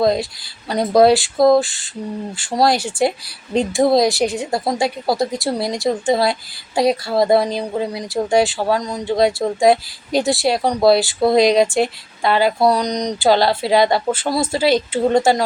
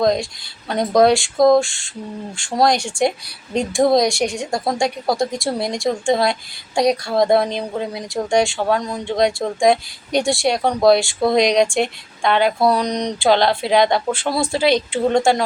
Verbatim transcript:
বয়স মানে বয়স্ক সময় এসেছে, বৃদ্ধ বয়সে এসেছে, তখন তাকে কত কিছু মেনে চলতে হয়, তাকে খাওয়া দাওয়া নিয়ম করে মেনে চলতে হয়, সবার মন জোগায় চলতে হয়। যেহেতু সে এখন বয়স্ক হয়ে গেছে, তার এখন চলাফেরা তারপর সমস্তটা একটু হলেও তার